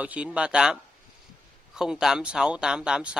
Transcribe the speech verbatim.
chín ba tám không tám sáu tám tám sáu.